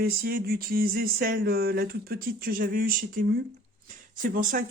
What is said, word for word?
J'ai essayé d'utiliser celle, la toute petite que j'avais eue chez Temu. C'est pour ça que